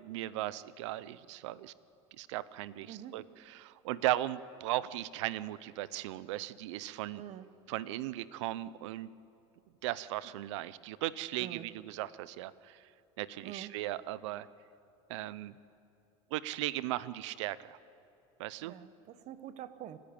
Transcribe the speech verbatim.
Mir war's egal. I es war es es gab keinen Weg zurück. Mhm. Und darum brauchte ich keine Motivation, weißt du? Die ist von Mhm. von innen gekommen und das war schon leicht. Die Rückschläge, wie du Mhm. gesagt hast, ja, natürlich Mhm. schwer, aber, ähm, Rückschläge machen dich stärker, weißt du? Ja, das ist 'n guter Punkt.